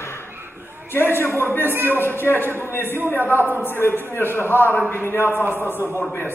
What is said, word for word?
Ceea ce vorbesc eu și ceea ce Dumnezeu mi-a dat înțelepciune și har în dimineața asta să vorbesc.